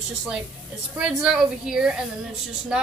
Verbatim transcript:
It's just like, it spreads out over here, and then it's just not